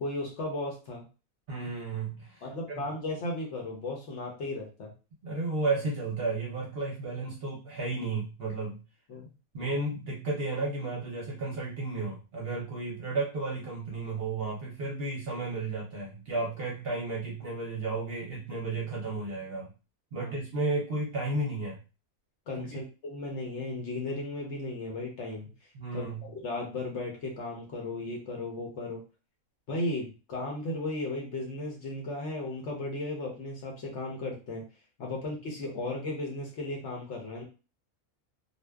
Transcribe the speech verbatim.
कोई उसका बॉस था। हम्म। मतलब काम जैसा भी करो बॉस सुनाते ही रहता है। अरे वो ऐसे चलता है, ये वर्क लाइफ बैलेंस तो है ही नहीं मतलब। हम्म। मेन दिक्कत ये है ना कि मैं तो जैसे कंसल्टिंग में हूँ, अगर कोई प्रोडक्ट वाली कंपनी में हो वहाँ पे फिर भी समय मिल जाता है कि आपका एक टाइम है कि इतने बजे जाओगे इतने बजे खत्म हो जाएगा। बट हाँ, इसमें कोई टाइम ही नहीं है। क्योंकि कंसल्टिंग में नहीं है, इंजीनियरिंग में भी नहीं है भाई टाइम। हम्म। कभी रात भर बैठ के काम करो, ये करो वो करो। भाई काम फिर वही है भाई, बिजनेस जिनका है उनका बढ़िया है, वो अपने हिसाब से काम करते हैं। अब अपन किसी और के बिजनेस के लिए काम कर रहे हैं।